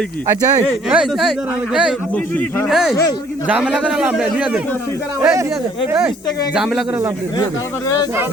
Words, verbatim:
আচ্ছা এই এই এই ঝামেলা করে লাভ নাই, দিয়ে দে, এই দিয়ে দে, এই ঝামেলা করে লাভ নাই, দিয়ে দে।